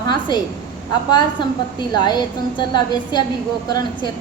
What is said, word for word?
वहाँ से अपार संपत्ति लाए। चंचला वेश्या भी गोकर्ण क्षेत्र